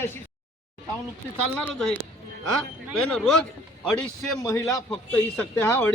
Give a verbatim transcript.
अशी चालणारच आहे. हा रोज अडीचशे महिला फक्त ही सत्य हा